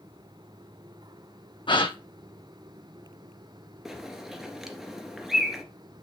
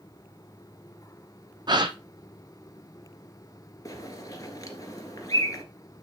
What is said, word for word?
(no speech)